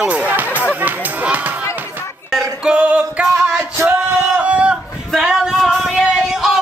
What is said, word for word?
Cocacho!